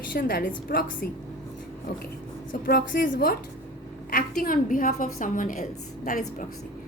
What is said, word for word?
action, that is proxy. Okay, so proxy is what? Acting on behalf of someone else, that is proxy.